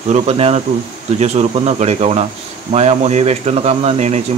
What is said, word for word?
स्वरूपज्ञान तू तुझे स्वरूप न कडे कवणा माया मोहे वेष्टन कामना नेण्याची